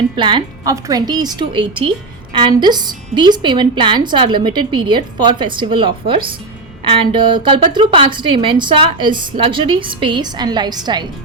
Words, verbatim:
plan of twenty is to eighty, and this these payment plans are limited period for festival offers. And uh, Kalpataru Park City Mensa is luxury, space and lifestyle.